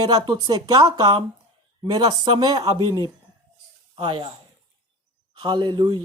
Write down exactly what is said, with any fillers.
मेरा तुझसे क्या काम, मेरा समय अभी नहीं आया है। हालेलुया।